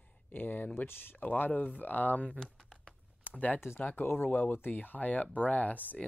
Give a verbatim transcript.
in which a lot of um, that does not go over well with the high-up brass in